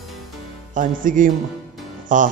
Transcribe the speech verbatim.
ഹൻസികയും ആ